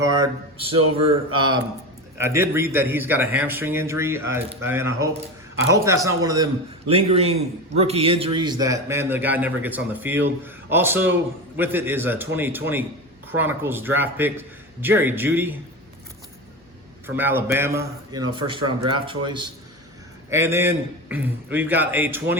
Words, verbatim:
Hard Silver. Um, I did read that he's got a hamstring injury. I, I and I hope I hope that's not one of them lingering rookie injuries that, man, the guy never gets on the field. Also with it is a twenty twenty Chronicles draft pick, Jerry Jeudy from Alabama, you know, first round draft choice. And then we've got a twenty